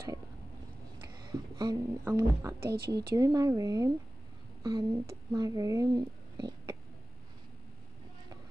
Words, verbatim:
October. And I'm going to update you doing my room, and my room, like,